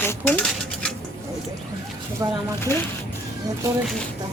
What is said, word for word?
দেখুন এবার আমাকে ভেতরে ঢুকতে